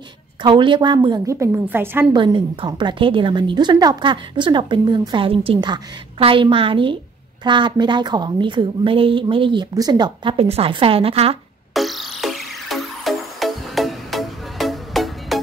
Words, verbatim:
เขาเรียกว่าเมืองที่เป็นเมืองแฟชั่นเบอร์หนึ่งของประเทศเยอรมนีดุสเซลดอร์ฟค่ะดุสเซลดอร์ฟเป็นเมืองแฟร์จริงๆค่ะใครมานี่พลาดไม่ได้ของนี่คือไม่ได้ไม่ได้เหยียบดุสเซลดอร์ฟถ้าเป็นสายแฟร์นะคะ